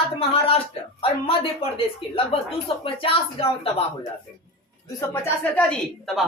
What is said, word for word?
महाराष्ट्र और मध्य प्रदेश के लगभग दो सौ पचास गांव तबाह हो जाते हैं। दो सौ पचास का जी तबाह